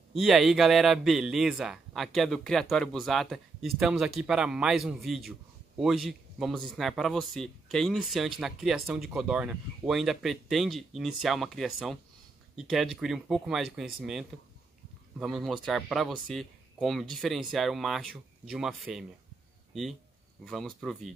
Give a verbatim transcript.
E aí galera, beleza? Aqui é do Criatório Busata e estamos aqui para mais um vídeo. Hoje vamos ensinar para você que é iniciante na criação de codorna ou ainda pretende iniciar uma criação e quer adquirir um pouco mais de conhecimento. Vamos mostrar para você como diferenciar um macho de uma fêmea. E vamos pro vídeo.